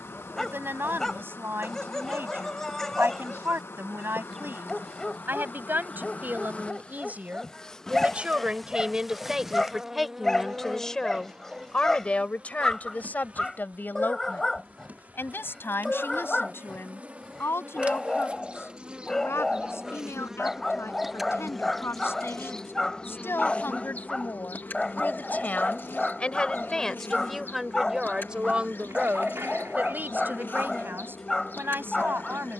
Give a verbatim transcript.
As an anonymous line to an agent, I can park them when I please. I had begun to feel a little easier when the children came in to thank me for taking them to the show. Armadale returned to the subject of the elopement, and this time she listened to him, all to no purpose. The ravenous female appetite for tender protestations still hungered for more through the town, and had advanced a few hundred yards along the road that leads to the grain house when I saw Armadale